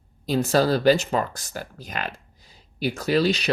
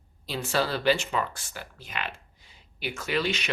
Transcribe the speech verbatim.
in some of the benchmarks that we had, it clearly showed